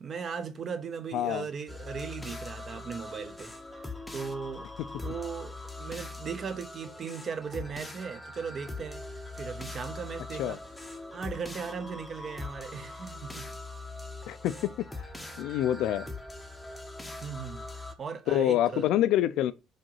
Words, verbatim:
मैं आज पूरा दिन अभी हाँ रे, रेल ही देख रहा था अपने मोबाइल पे। तो वो मैंने देखा तो कि तीन चार बजे मैच है, तो चलो देखते हैं। फिर अभी शाम का मैच अच्छा। देखा, आठ घंटे आराम से निकल गए हमारे। वो तो है। और तो आपको पसंद है क्रिकेट खेलना?